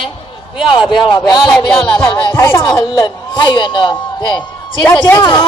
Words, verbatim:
不要了，不要了，不要了，不要了，台上很冷，太远了，对，接着接着。